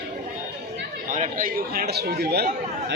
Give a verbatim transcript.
আর একটা ওখানে একটা ছবি দিবা।